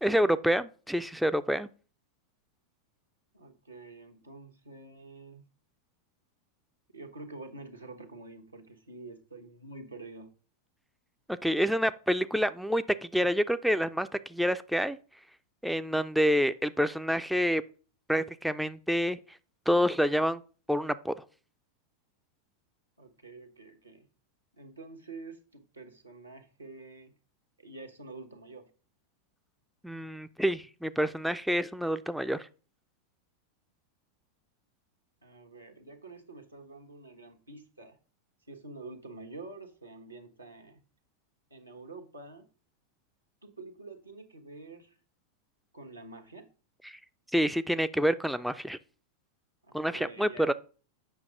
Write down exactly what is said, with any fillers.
Es europea, sí, sí es europea. Ok, entonces. Yo creo que voy a tener que hacer otro comodín porque sí estoy muy perdido. Ok, es una película muy taquillera, yo creo que de las más taquilleras que hay, en donde el personaje prácticamente todos la llaman por un apodo. Ok, ok, ok. Entonces, tu personaje ya es un adulto mayor. Mm, sí, mi personaje es un adulto mayor. A ver, ya con esto me estás dando una gran pista. Si es un adulto mayor, se ambienta en Europa. ¿Tu película tiene que ver con la mafia? Sí, sí tiene que ver con la mafia. Con una Ok, mafia muy ya, pero